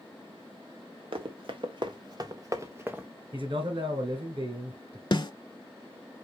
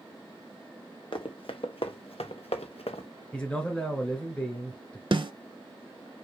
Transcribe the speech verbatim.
He's a daughter of our living being.